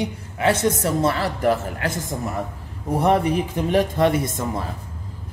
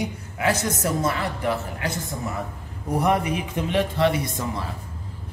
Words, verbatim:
عشر سماعات داخل، عشر سماعات، وهذه اكتملت هذه السماعة.